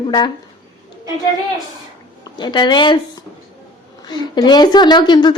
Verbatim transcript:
আমরা এটা রেস এটা রেস রেস হলেও কিন্তু